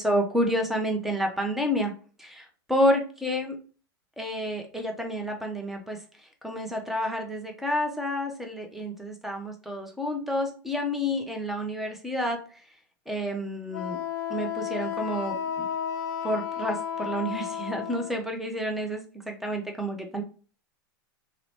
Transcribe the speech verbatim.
So, curiosamente en la pandemia, porque, eh, ella también en la pandemia, pues, comenzó a trabajar desde casa, se le y entonces estábamos todos juntos, y a mí en la universidad, em, me pusieron como por ras por la universidad, no sé por qué hicieron eso, es exactamente como que tan